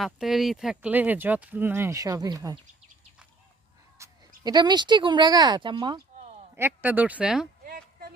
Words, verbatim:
হাতেরই থাকলে যত্ন সবই হয়। এটা মিষ্টি কুমড়া গাছ আম্মা একটা ধরছে। হ্যাঁ